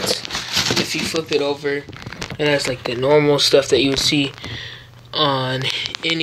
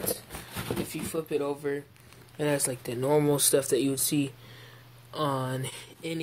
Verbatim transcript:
If you flip it over, it has like the normal stuff that you would see on any